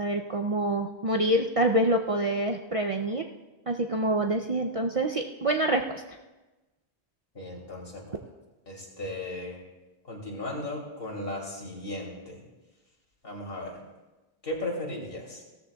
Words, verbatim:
saber cómo morir, tal vez lo podés prevenir, así como vos decís. Entonces, sí, buena respuesta. Entonces, bueno, este, continuando con la siguiente. Vamos a ver. ¿Qué preferirías?